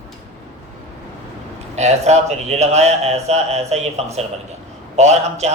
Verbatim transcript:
ऐसा, फिर ये लगाया ऐसा, ऐसा, ये फंक्शन बन गया। और हम चाह